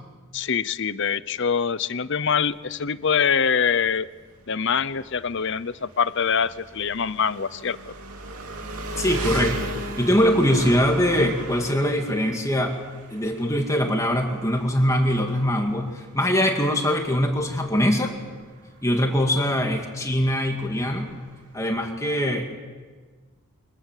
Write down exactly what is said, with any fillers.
Sí, sí, de hecho, si no estoy mal, ese tipo de, de mangas, ya cuando vienen de esa parte de Asia, se le llaman manhwa, ¿cierto? Sí, correcto. Yo tengo la curiosidad de cuál será la diferencia desde el punto de vista de la palabra, porque una cosa es manga y la otra es manhwa. Más allá de que uno sabe que una cosa es japonesa y otra cosa es china y coreana. Además que